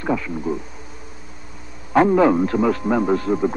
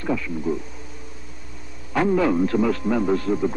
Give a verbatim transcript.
discussion group. Unknown to most members of the group,